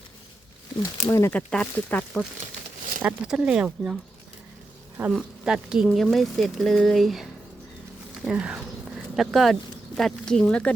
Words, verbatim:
มือน่ะก็ตัดคือตัดปุ๊บตัดพอชั้นแล้วเนาะทำตัดกิ่งยังไม่เสร็จเลยแล้วก็ตัดกิ่งแล้วก็